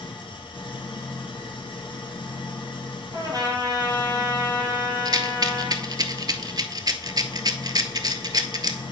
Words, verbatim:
(no speech)